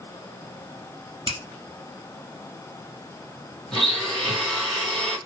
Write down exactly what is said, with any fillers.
(no speech)